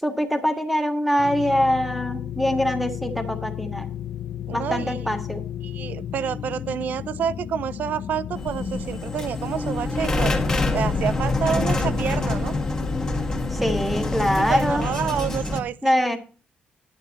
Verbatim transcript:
Supiste patinar en un área bien grandecita para patinar, ¿no? bastante Y, espacio. y, pero, pero tenía, tú sabes que como eso es asfalto, pues o sea, siempre tenía como su bache y pues le hacía falta a uno esa pierna, ¿no? Sí, Y se claro. armaba a uno No, suavecito.